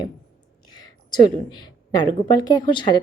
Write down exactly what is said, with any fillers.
চলুন নাড়ুগোপালকে এখন সাজাতে